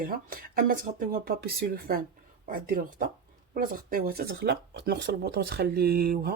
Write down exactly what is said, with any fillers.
فيها، اما تغطيوها بابي سيلوفان وعدي الغطاء ولا تغطيوها حتى تغلى وتنقصوا البوطه وتخليوها